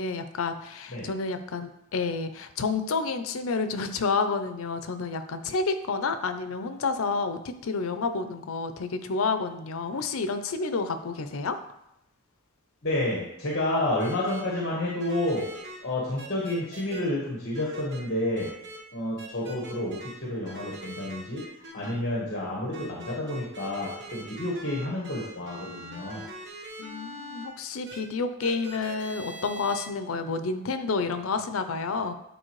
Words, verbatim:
약간 네. 저는 약간 예, 정적인 취미를 좀 좋아하거든요. 저는 약간 책 읽거나 아니면 혼자서 오티티로 영화 보는 거 되게 좋아하거든요. 혹시 이런 취미도 갖고 계세요? 네, 제가 얼마 전까지만 해도 어, 정적인 취미를 좀 즐겼었는데, 어, 저도 주로 오티티로 영화를 본다든지, 아니면 이제 아무래도 남자다 보니까 좀 비디오 게임 하는 걸 좋아하거든요. 음, 혹시 비디오 게임은 어떤 거 하시는 거예요? 뭐 닌텐도 이런 거 하시나 봐요?